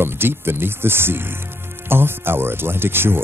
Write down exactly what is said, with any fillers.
From deep beneath the sea, off our Atlantic shore.